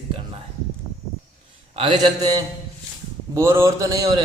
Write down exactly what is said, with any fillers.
करना है। आगे चलते हैं। बोर और तो नहीं हो रहे